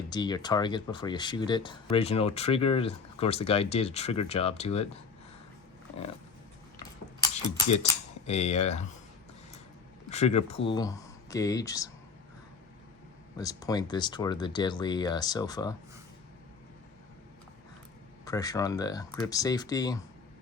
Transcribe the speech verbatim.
Do your target before you shoot it. Original trigger, of course the guy did a trigger job to it. Yeah. Should get a uh, trigger pull gauge. Let's point this toward the deadly uh, sofa. Pressure on the grip safety.